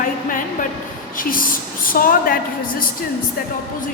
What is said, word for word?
white man, but she saw that resistance, that opposition.